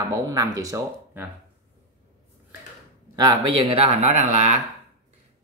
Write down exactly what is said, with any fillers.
bốn năm chỉ số. À, bây giờ người ta nói rằng là